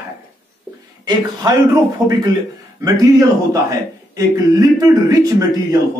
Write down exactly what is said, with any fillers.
है। एक hydrophobic material होता है, एक लिपिड रिच मटेरियल होता है।